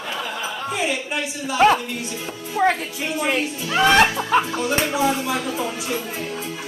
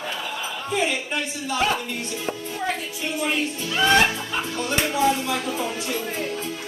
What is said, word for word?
Hit it nice and loud in the music. Work it, G G. A little bit more on the microphone, too.